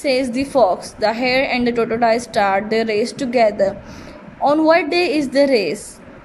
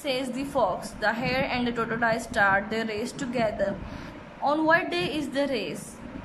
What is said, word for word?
says the fox. The hare and the tortoise start their race together. On what day is the race?